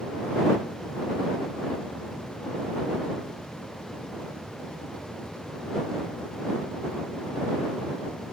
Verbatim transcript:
(no speech)